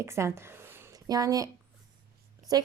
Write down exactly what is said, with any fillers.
seksen. Yani